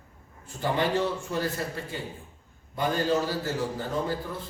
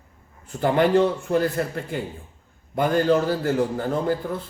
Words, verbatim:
Su tamaño suele ser pequeño, va del orden de los nanómetros